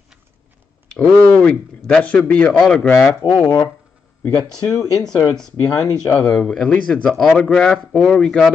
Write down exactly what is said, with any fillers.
Oh, we, that should be an autograph, or we got two inserts behind each other. At least it's an autograph, or we got